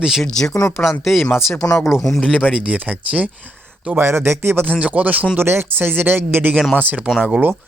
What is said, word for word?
দেশের যে কোনো প্রান্তে এই মাছের পোনাগুলো হোম ডেলিভারি দিয়ে থাকছে। তো ভাইরা দেখতেই পাচ্ছেন যে কত সুন্দর এক সাইজের এক গেডিগের মাছের পোনাগুলো।